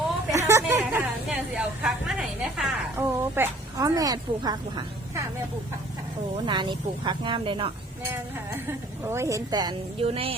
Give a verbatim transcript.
โอ้ไปหาแม่ค่ะแม่สิเอาผักมาให้แม่ค่ะโอ้ไปอ๋อแม่ปลูกผักบ่ค่ะค่ะแม่ปลูกผักค่ะโอ้นานี่ปลูกผักงามเลยเนาะแม่ค่ะโอ้ยเห็นแต่อยู่ใน